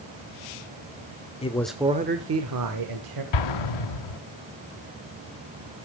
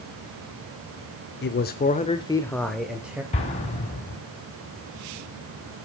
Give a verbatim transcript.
It was four hundred feet high and ten...